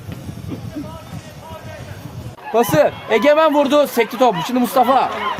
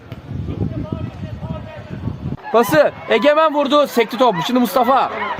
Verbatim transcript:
Pası Egemen vurdu. Sekti top. Şimdi Mustafa.